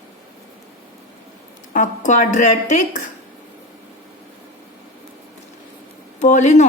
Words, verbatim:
a quadratic polynomial.